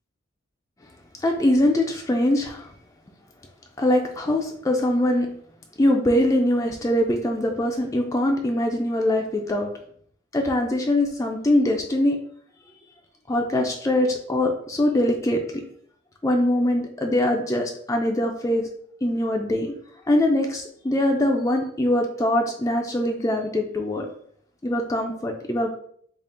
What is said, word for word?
And isn't it strange? Like how s- uh, someone you barely knew yesterday becomes the person you can't imagine your life without. The transition is something destiny orchestrates all so delicately. One moment they are just another phase in your day, and the next they are the one your thoughts naturally gravitate toward. Your comfort, your